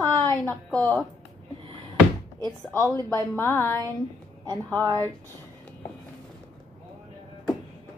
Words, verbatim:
Ay, nako. It's only by mind and heart.